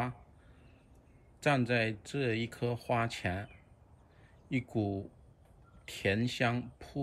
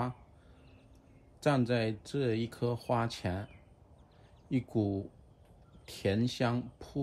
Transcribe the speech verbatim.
站在这一棵花前，一股甜香扑